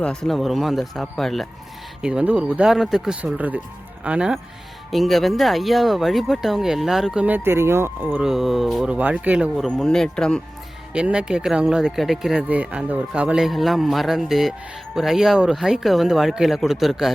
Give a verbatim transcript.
வாசனை வருமா அந்த சாப்பாடில். இது வந்து ஒரு உதாரணத்துக்கு சொல்கிறது. ஆனால் இங்கே வந்து ஐயாவை வழிபட்டவங்க எல்லாருக்குமே தெரியும் ஒரு ஒரு வாழ்க்கையில் ஒரு முன்னேற்றம், என்ன கேட்குறாங்களோ அது கிடைக்கிறது, அந்த ஒரு கவலைகள்லாம் மறந்து ஒரு ஐயா ஒரு ஹைக்கை வந்து வாழ்க்கையில் கொடுத்துருக்காரு.